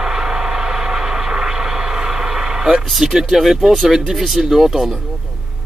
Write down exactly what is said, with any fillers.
Ah, si quelqu'un répond, ça va être difficile de l'entendre.